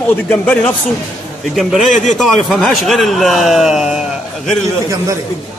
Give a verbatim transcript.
الجمبري نفسه، الجمبريه دي طبعا ما يفهمهاش غير ال غير الجمبري.